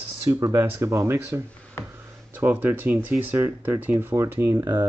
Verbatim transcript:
Super Basketball Mixer, twelve thirteen T-Cert, thirteen fourteen uh,